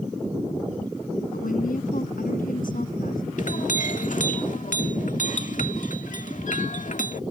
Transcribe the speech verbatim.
When Leopold uttered himself thus,